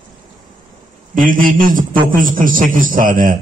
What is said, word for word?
Bildiğimiz dokuz yüz kırk sekiz tane